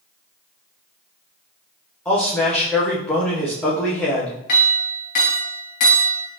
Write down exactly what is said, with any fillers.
I'll smash every bone in his ugly head.